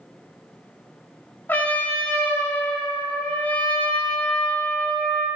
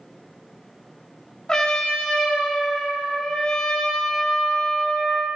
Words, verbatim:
(no speech)